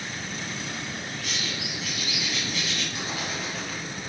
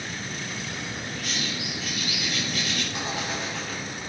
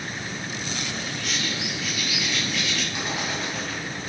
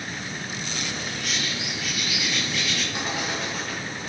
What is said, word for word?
(no speech)